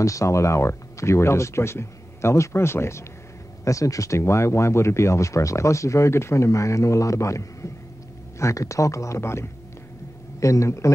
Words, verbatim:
One solid hour. If you were Elvis just, Presley. Elvis Presley? Yes. That's interesting. Why Why would it be Elvis Presley? Because he's a very good friend of mine. I know a lot about him. I could talk a lot about him. And, and